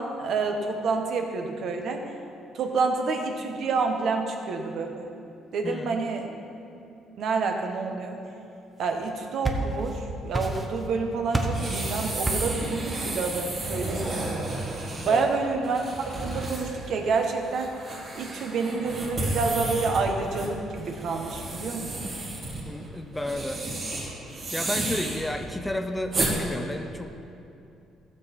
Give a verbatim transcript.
eee, toplantı yapıyorduk öyle. Toplantıda İTÜDÜ'ye amblem çıkıyordu böyle. Dedim Hımm. hani ne alaka, ne oluyor? Ya İTÜ'de okumuş. Ya okuduğu bölüm falan çok ilgilen. O kadar üzüldük ki adamı söyleyeyim. Baya böyle üniversite hakkında konuştuk ya, gerçekten İTÜ benim gözümde biraz daha böyle ayrıcalık gibi kalmış, biliyor musun? Ben de. Ya ben şöyle ya iki tarafı da bilmiyorum. Ben çok